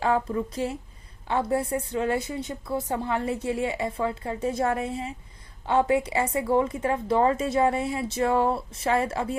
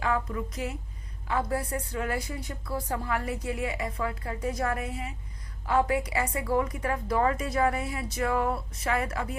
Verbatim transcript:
आप रुकें। आप बस इस रिलेशनशिप को संभालने के लिए एफर्ट करते जा रहे हैं। आप एक ऐसे गोल की तरफ दौड़ते जा रहे हैं जो शायद अभी